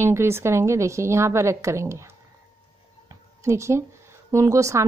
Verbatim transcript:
increase करेंगे, देखिए यहाँ पर रख करेंगे, देखिए उनको सामने